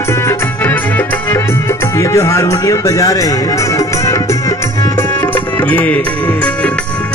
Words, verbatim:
ये जो हारमोनियम बजा रहे हैं ये